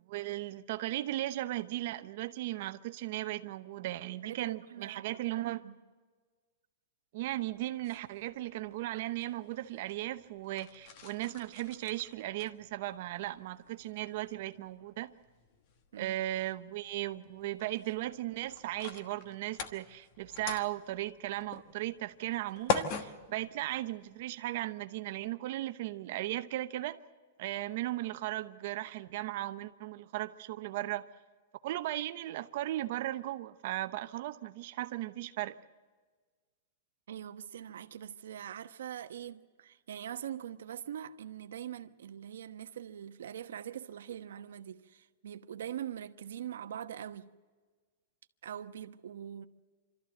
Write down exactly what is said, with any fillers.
والتقاليد اللي هي شبه دي لا دلوقتي ما اعتقدش ان هي بقت موجودة، يعني دي الحاجات كانت من الحاجات اللي هم يعني دي من الحاجات اللي كانوا بيقولوا عليها ان هي موجودة في الأرياف و... والناس ما بتحبش تعيش في الأرياف بسببها. لا ما اعتقدش ان هي دلوقتي بقت موجودة. مم. آه و- وبقت دلوقتي الناس عادي، برضو الناس لبسها وطريقة كلامها وطريقة تفكيرها عموما بقت لا عادي، متفرقش حاجة عن المدينة، لأن كل اللي في الأرياف كده كده آه، منهم اللي خرج راح الجامعة ومنهم اللي خرج في شغل بره، فكله بقى ينقل الأفكار اللي بره لجوه، فبقى خلاص مفيش حسن مفيش فرق. ايوه بصي انا معاكي، بس عارفه ايه؟ يعني مثلا كنت بسمع ان دايما اللي هي الناس اللي في الارياف، انا عايزاكي تصلحي لي المعلومه دي، بيبقوا دايما مركزين مع بعض قوي، او بيبقوا